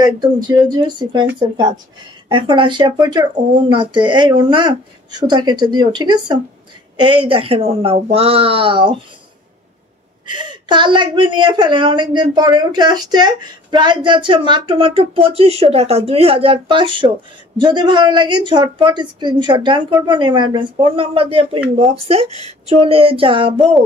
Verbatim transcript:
একদম zero zero সিকোয়েন্সের কাজ। এখন আসি আপু এটার ওড়নাতে। এই ওড়না সুতা কেটে দিও, ঠিক আছে? এই দেখেন ওড়না, ওয়াও, কার লাগবে নিয়ে ফেলেন, অনেকদিন পরে উঠে আসছে। প্রাইস যাচ্ছে মাত্র মাত্র পঁচিশশো টাকা, দুই হাজার পাঁচশো। যদি ভালো লাগে ঝটপট স্ক্রিনশট ডান করবো, নেম অ্যাড্রেস ফোন নাম্বার দিয়ে ইনবক্সে চলে যাব।